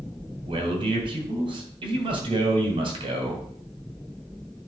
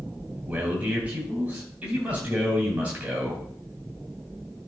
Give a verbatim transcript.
Well, dear pupils, if you must go, you must go.